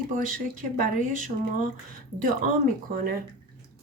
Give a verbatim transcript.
باشه که برای شما دعا میکنه.